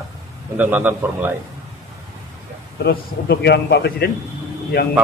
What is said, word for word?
untuk nonton Formula E. Terus untuk yang Pak Presiden, yang